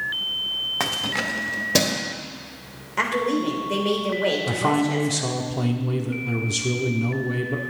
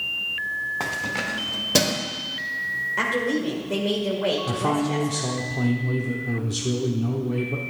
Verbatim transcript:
After leaving, they made their way to I finally saw a plane leave it. There was really no way but